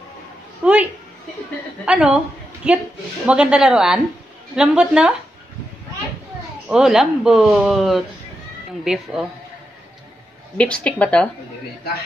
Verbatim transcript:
Uy! Ano? Cute. Maganda laruan. Lambot na? Oh, lambot. Yung beef, oh. Beef stick ba to?